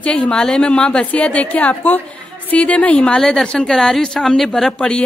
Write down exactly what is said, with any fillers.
हिमालय में माँ बसी है। देखिए आपको सीधे मैं हिमालय दर्शन करा रही हूँ, सामने बर्फ पड़ी है।